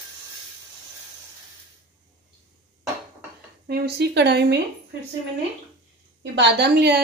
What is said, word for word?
मैं उसी कढ़ाई में फिर से मैंने ये बादाम लिया है